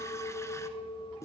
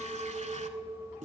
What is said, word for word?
(no speech)